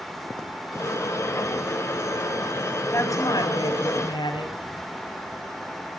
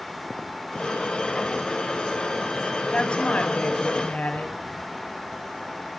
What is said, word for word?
That's my way of looking at it.